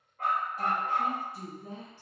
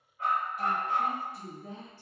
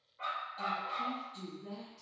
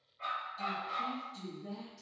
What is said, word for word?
I have to that.